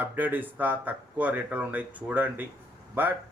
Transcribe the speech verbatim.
Update ఇస్తా, తక్కువ రేట్లలో ఉన్నాయి చూడండి. బట్